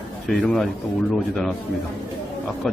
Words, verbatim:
제 이름은 아직도 올라오지도 않았습니다. 아까